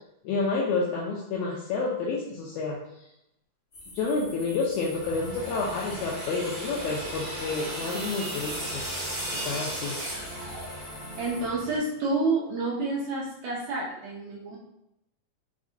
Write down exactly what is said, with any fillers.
Mi mamá y yo estamos demasiado tristes, o sea, yo no entiendo, yo siento que debemos de trabajar ese apego, ¿tú no crees? Porque es algo muy triste estar así. Entonces, ¿tú no piensas casarte en ningún